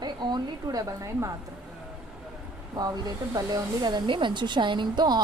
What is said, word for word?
Only two double nine మాత్రం. Wow, ఇదైతే భలే ఉంది కదండి, మంచి షైనింగ్తో.